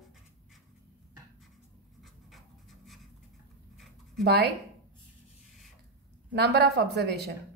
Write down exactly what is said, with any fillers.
by number of observation.